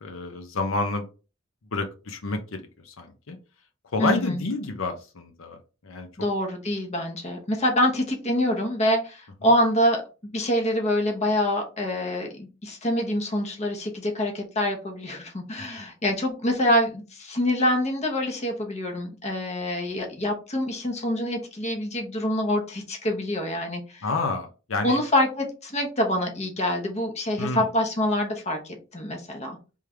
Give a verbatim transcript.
eee, zamanı bırakıp düşünmek gerekiyor sanki. Hı Kolay da hı. değil gibi aslında. Yani çok Doğru, değil bence. Mesela ben tetikleniyorum ve Hı o hı. anda bir şeyleri, böyle, bayağı, eee, istemediğim sonuçlara çekecek hareketler yapabiliyorum. Yani, çok mesela sinirlendiğimde, böyle, şey yapabiliyorum, eee, ya yaptığım işin sonucunu etkileyebilecek durumlar ortaya çıkabiliyor. Yani, A! onu Yani fark etmek de bana iyi geldi. Bu şey Hımm. hesaplaşmalarda fark ettim mesela.